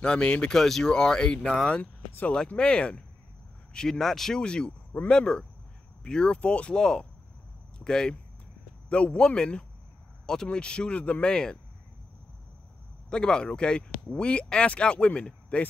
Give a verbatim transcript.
know what I mean? Because you are a non-select man. She did not choose you. Remember, pure false law, okay? The woman ultimately chooses the man. Think about it, okay? We ask out women. They